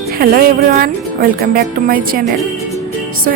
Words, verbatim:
Hello everyone, welcome back to my channel. So